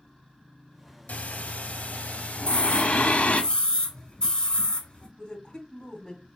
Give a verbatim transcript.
With a quick movement,